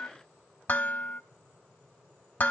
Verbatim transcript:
(no speech)